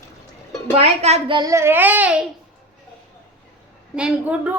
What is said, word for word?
bye కాదు గల్లు ఏ నేను గుడ్డు